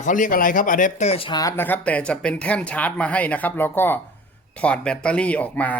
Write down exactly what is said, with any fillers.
เขาเรียกอะไรครับอะแดปเตอร์ชาร์จนะครับแต่จะเป็นแท่นชาร์จมาให้นะครับแล้วก็ถอดแบตเตอรี่ออกมา